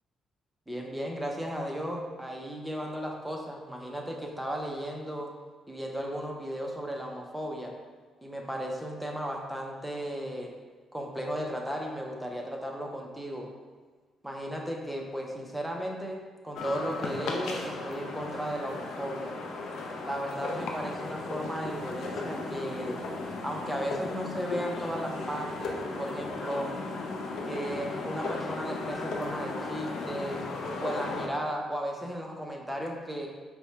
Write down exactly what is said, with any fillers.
Bien, bien, gracias a Dios, ahí llevando las cosas. Imagínate que estaba leyendo y viendo algunos videos sobre la homofobia y me parece un tema bastante complejo de tratar y me gustaría tratarlo contigo. Imagínate que, pues sinceramente, con todo lo que he leído, estoy en contra de la homofobia. La verdad me parece una forma de violencia que, aunque a veces no se vean todas las partes, por ejemplo, que una persona le expresa en forma de chiste, o en las miradas, o a veces en los comentarios que